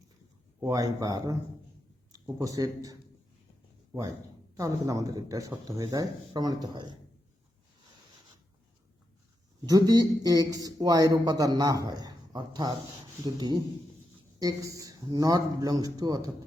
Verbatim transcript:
Y bar opposite Y, তাহলে কিন্তু আমাদের এটা সত্য হয়ে যায়, প্রমাণিত হয়। যদি এক্স ওয়াইয়ের উপাদান না হয়, অর্থাৎ যদি এক্স নট বিলংস টু, অর্থাৎ